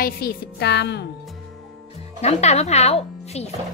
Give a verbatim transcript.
สี่สิบกรัมน้ำตาลมะพร้าวสี่สิบ